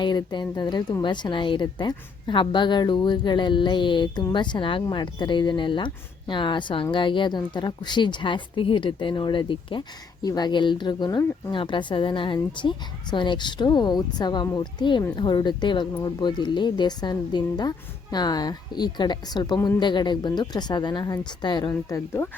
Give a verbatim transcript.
ಇರುತ್ತೆ ಅಂತಂದರೆ ತುಂಬ ಚೆನ್ನಾಗಿರುತ್ತೆ. ಹಬ್ಬಗಳು ಊರುಗಳೆಲ್ಲ ತುಂಬ ಚೆನ್ನಾಗಿ ಮಾಡ್ತಾರೆ ಇದನ್ನೆಲ್ಲ. ಸೊ ಹಂಗಾಗಿ ಅದೊಂಥರ ಖುಷಿ ಜಾಸ್ತಿ ಇರುತ್ತೆ ನೋಡೋದಕ್ಕೆ. ಇವಾಗ ಎಲ್ರಿಗೂ ಪ್ರಸಾದನ ಹಂಚಿ ಸೊ ನೆಕ್ಸ್ಟು ಉತ್ಸವ ಮೂರ್ತಿ ಹೊರಡುತ್ತೆ. ಇವಾಗ ನೋಡ್ಬೋದು ಇಲ್ಲಿ ದೇವಸ್ಥಾನದಿಂದ ಈ ಕಡೆ ಸ್ವಲ್ಪ ಮುಂದೆಗಡೆಗೆ ಬಂದು ಪ್ರಸಾದನ ಹಂಚ್ತಾ ಇರೋವಂಥದ್ದು.